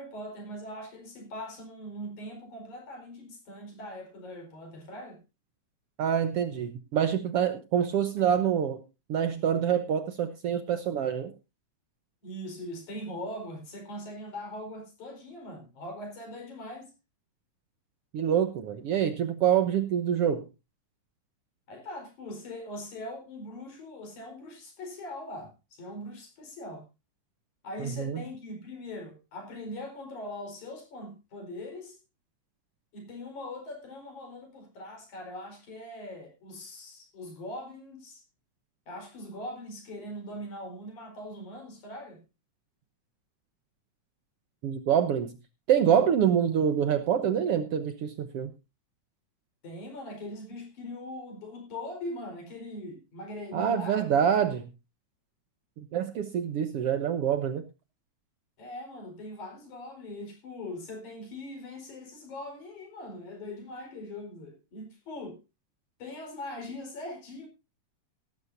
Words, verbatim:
Harry Potter, mas eu acho que ele se passa num, num tempo completamente distante da época do Harry Potter, fraga? Ah, entendi. Mas, tipo, tá como se fosse lá no, na história do Harry Potter, só que sem os personagens, né? Isso, isso. Tem Hogwarts, você consegue andar Hogwarts todinha, mano. Hogwarts é doido demais. Que louco, velho. E aí, tipo, qual é o objetivo do jogo? Aí tá, tipo, você, você é um bruxo, você é um bruxo especial lá. Você é um bruxo especial. Aí você Uhum. tem que, primeiro, aprender a controlar os seus pon- poderes e tem uma outra trama rolando por trás, cara. Eu acho que é os, os goblins. Eu acho que os goblins querendo dominar o mundo e matar os humanos, fraga? Os Goblins. Tem Goblin no mundo do, do Harry Potter? Eu nem lembro de ter visto isso no filme. Tem, mano, aqueles bichos que queriam o, o Toby, mano, aquele magrelinho Ah, é lá. verdade. Eu tinha esquecido disso já. Ele é um Goblin, né? É, mano, tem vários goblins. E, tipo, você tem que vencer esses goblins aí, mano. É doido demais aquele jogo, Zé. E, tipo, tem as magias certinho.